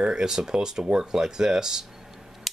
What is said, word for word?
is supposed to work like this.